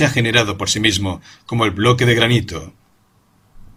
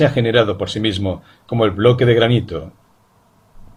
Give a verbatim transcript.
se ha generado por sí mismo como el bloque de granito.